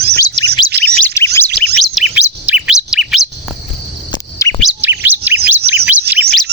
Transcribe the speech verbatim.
(no speech)